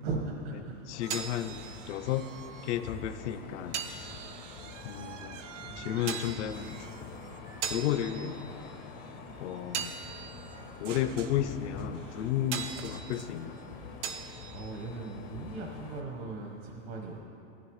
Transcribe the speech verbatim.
네, 지금 한 여섯 개 정도 했으니까 음, 질문을 좀 더 해봐야겠어. 요거를 어, 오래 보고 있으면 눈도 아플 수 있나? 어, 얘는 눈이 아픈 거랑은 상관이 없고